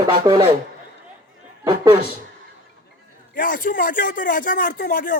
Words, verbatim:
दाखवलाय बुट्टेश असू मागे होतो राजा मारतो मागे